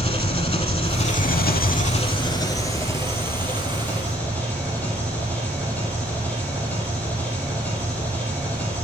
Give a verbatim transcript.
(no speech)